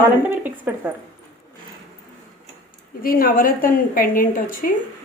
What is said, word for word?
కావాలంటే మీరు పిక్స్ పెడతారు. ఇది నవరత్న పెండెంట్ వచ్చి